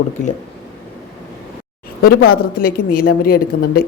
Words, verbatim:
കൊടുക്കില്ല. ഒരു പാത്രത്തിലേക്ക് നീലമരി എടുക്കുന്നുണ്ട്.